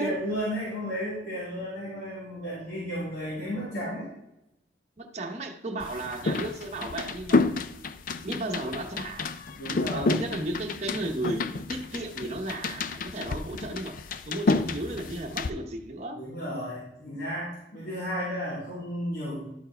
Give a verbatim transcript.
tiền luôn đấy, không lấy được tiền luôn đấy, gần như nhiều người thấy mất trắng. Mất trắng này, tôi bảo là nhà nước sẽ bảo vệ nhưng mà biết bao giờ nó trả. Và nhất là những cái, cái người gửi tiết kiệm thì nó giả, có thể nó hỗ trợ nhưng mà có một điều yếu là như là mất thì được gì nữa. Đúng rồi, chính xác. Cái thứ hai là không nhiều